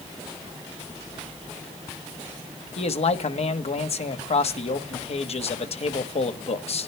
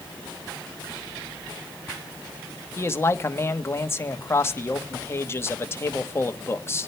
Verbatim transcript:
He is like a man glancing across the open pages of a table full of books.